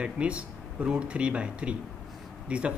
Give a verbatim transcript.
That means root three by three. This is the